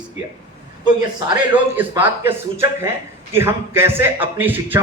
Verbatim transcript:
किया। तो ये सारे लोग इस बात के सूचक हैं कि हम कैसे अपनी शिक्षा